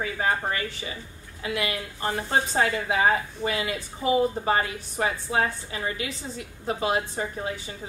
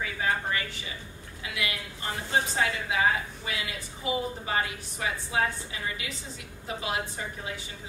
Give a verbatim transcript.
for evaporation. And then on the flip side of that, when it's cold, the body sweats less and reduces the blood circulation to